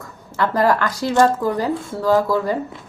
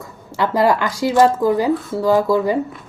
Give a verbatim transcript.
আপনারা আশীর্বাদ করবেন, দোয়া করবেন।